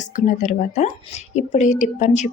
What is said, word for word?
తీసుకున్న తర్వాత ఇప్పుడు ఈ టిప్ అని